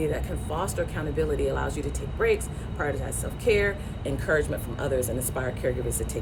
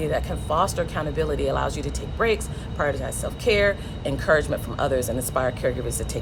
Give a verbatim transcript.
that can foster accountability, allows you to take breaks, prioritize self-care, encouragement from others, and inspire caregivers to take